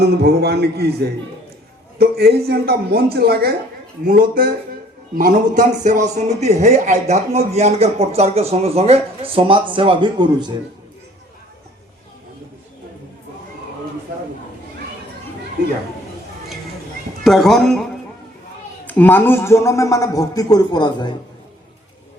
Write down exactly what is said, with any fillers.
भगवान की जय। तो ये मंच लगे मूलते मानव उत्थान सेवा समिति है आध्यात्म ज्ञान के प्रचार के संगे संगे समाज सेवा भी करुचे। तो एखन मानुष जन्मे माने भक्ति करि पड़ा जाए।